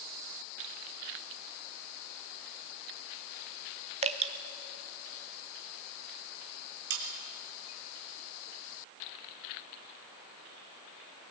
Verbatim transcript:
(no speech)